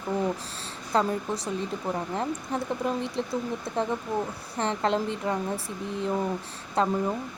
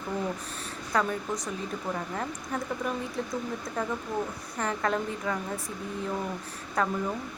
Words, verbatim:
தமிழுக்கோ சொல்லிட்டு போகிறாங்க. அதுக்கப்புறம் வீட்டில் தூங்குறதுக்காக போ கிளம்பிடுறாங்க சிபியும் தமிழும்.